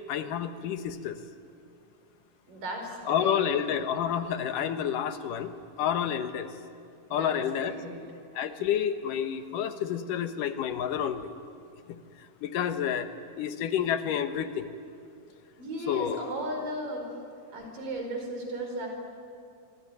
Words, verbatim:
I have three sisters. That's Are all great. elder, or all, I am the last one. Are all elders. All are That's elders. great. Actually, my first sister is like my mother only, because uh, he is taking care of me everything. Yes, So all the actually elder sisters are